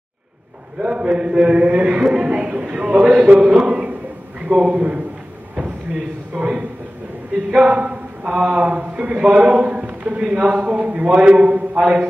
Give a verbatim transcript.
私どっちのgo to смесь истории. И така, стъпи Валю, стъпи Наско и Лайо, Алекс